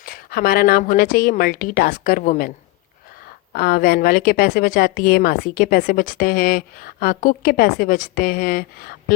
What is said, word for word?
हमारा नाम होना चाहिए मल्टीटास्कर वुमेन। वैन वाले के पैसे बचाती है, मासी के पैसे बचते हैं, कुक के पैसे बचते हैं,